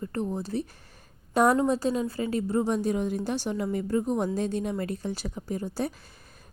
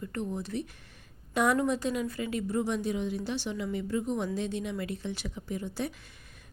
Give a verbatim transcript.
ಬಿಟ್ಟು ಹೋದ್ವಿ. ನಾನು ಮತ್ತು ನನ್ನ ಫ್ರೆಂಡ್ ಇಬ್ಬರು ಬಂದಿರೋದ್ರಿಂದ ಸೊ ನಮ್ಮಿಬ್ರಿಗೂ ಒಂದೇ ದಿನ ಮೆಡಿಕಲ್ ಚೆಕಪ್ ಇರುತ್ತೆ.